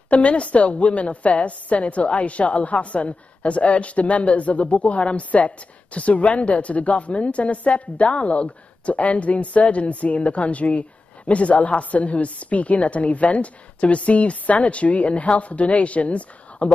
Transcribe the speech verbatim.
The Minister of Women Affairs, Senator Aisha Al-Hassan, has urged the members of the Boko Haram sect to surrender to the government and accept dialogue to end the insurgency in the country. Missus Al-Hassan, who is speaking at an event to receive sanitary and health donations